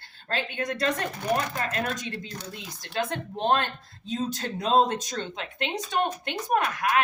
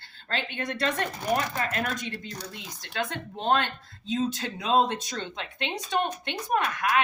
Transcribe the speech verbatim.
right? Because it doesn't want that energy to be released. It doesn't want you to know the truth. Like things don't, things want to hide.